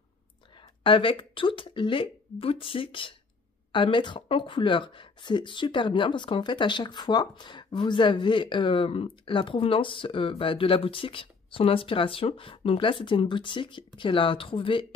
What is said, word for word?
avec toutes les boutiques à mettre en couleur. C'est super bien parce qu'en fait à chaque fois vous avez euh, la provenance euh, bah, de la boutique, son inspiration. Donc là c'était une boutique qu'elle a trouvée